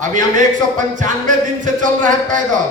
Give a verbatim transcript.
अभी हम एक सौ पंचानवे दिन से चल रहे हैं पैदल।